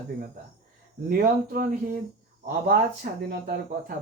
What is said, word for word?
স্বাধীনতা। নিয়ন্ত্রণহীন অবাধ স্বাধীনতার কথা